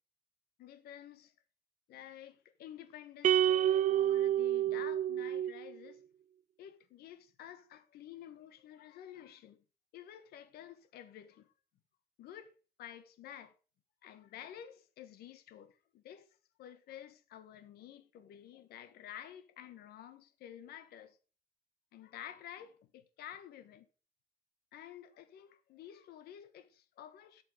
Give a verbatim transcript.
The films like Independence Day or The Dark Knight Rises, it gives us a clean emotional resolution. Evil threatens everything. Good fights bad, and balance is restored. This fulfills our need to believe that right and wrong still matters, and that right it can be win. And I think these stories it's often